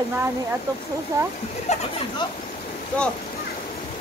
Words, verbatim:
Nani atop susa? So,